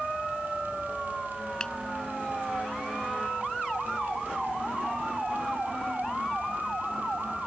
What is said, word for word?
(no speech)